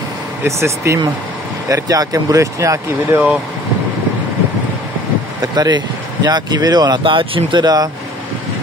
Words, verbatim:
jestli s tím rťákem bude ještě nějaký video, tak tady nějaký video natáčím teda.